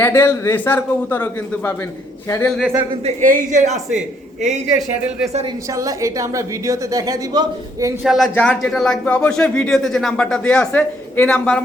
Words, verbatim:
শ্যাডেল racer কবুতরও কিন্তু পাবেন। শ্যাডেল racer কিন্তু এই যে আছে, এই যে শ্যাডেল রেসার ইনশাল্লাহ এটা আমরা ভিডিওতে দেখাই দিব ইনশাল্লাহ। যার যেটা লাগবে অবশ্যই ভিডিওতে যে নাম্বারটা দেওয়া আছে এই নাম্বার